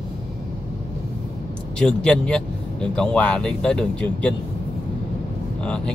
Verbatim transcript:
Trường Chinh nhé, đường Cộng Hòa đi tới đường Trường Chinh. À,